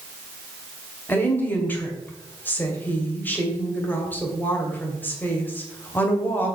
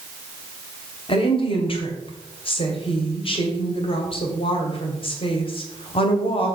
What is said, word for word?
An Indian trip, said he, shaking the drops of water from his face, on a walk